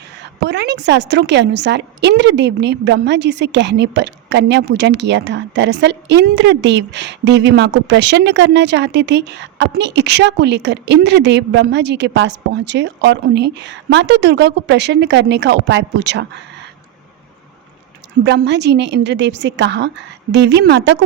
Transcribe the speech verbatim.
पौराणिक शास्त्रों के अनुसार इंद्रदेव ने ब्रह्मा जी से कहने पर कन्या पूजन किया था। दरअसल इंद्रदेव देवी माँ को प्रसन्न करना चाहते थे। अपनी इच्छा को लेकर इंद्रदेव ब्रह्मा जी के पास पहुँचे और उन्हें माता दुर्गा को प्रसन्न करने का उपाय पूछा। ब्रह्मा जी ने इंद्रदेव से कहा, देवी माता को